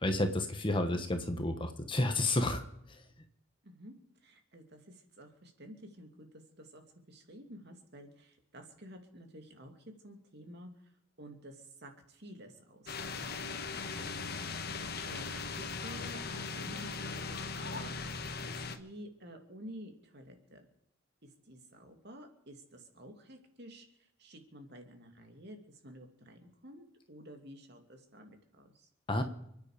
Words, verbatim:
weil ich halt das Gefühl habe, dass ich die ganze Zeit beobachtet werde. So. Mhm. Also das ist jetzt auch verständlich und gut, dass du das auch so beschrieben hast, weil das gehört natürlich auch hier zum Thema und das sagt vieles aus. Also bist du ja, ist die äh, Uni-Toilette, ist die sauber? Ist das auch hektisch? Steht man da in einer Reihe, dass man überhaupt reinkommt? Oder wie schaut das damit aus? Ah,